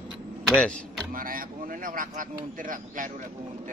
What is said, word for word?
Wes. Marahi aku ngono ora kuat nguntir, aku kleru lek nguntir.